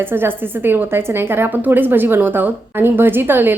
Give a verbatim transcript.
जास्तीचं तेल ओतायचं नाही, कारण आपण थोडीच भजी बनवत आहोत आणि भजी तळलेलं